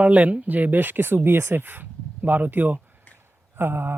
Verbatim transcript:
পারলেন যে বেশ কিছু বিএসএফ ভারতীয়